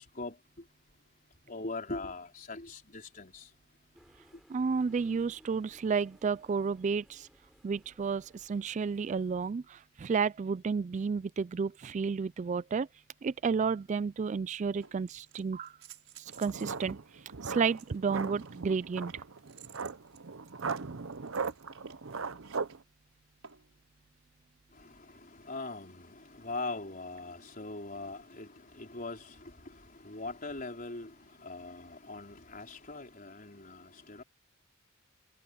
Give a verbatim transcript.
scope over uh, such distance. Uh, they used tools like the corrugates, which was essentially a long, flat wooden beam with a group filled with water. It allowed them to ensure a consistent, consistent slight downward gradient. Um, wow. Uh, so uh, it it was water level uh, on asteroid and uh, steroid.